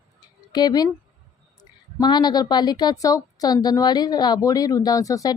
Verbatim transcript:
cabin महानगरपालिका चौक, Chandanwari, Rabodi, Vrindavan society